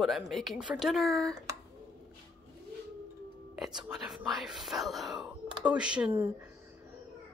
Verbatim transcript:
what I'm making for dinner. It's one of my fellow ocean